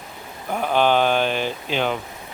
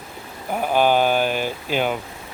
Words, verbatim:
uh, you know,